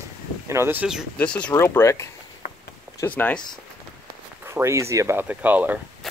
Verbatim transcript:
You know, this is this is real brick, which is nice. Crazy about the color.